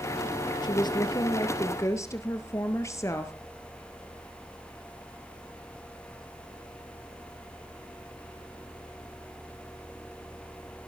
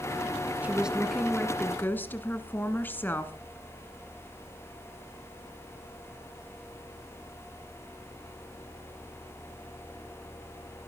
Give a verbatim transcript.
She was looking like the ghost of her former self.